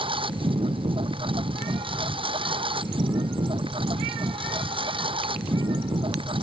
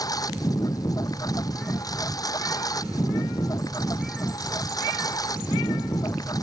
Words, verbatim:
(no speech)